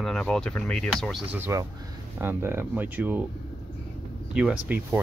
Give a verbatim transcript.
and then I have all different media sources as well, and uh, my dual U S B port